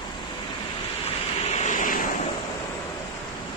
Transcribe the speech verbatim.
(no speech)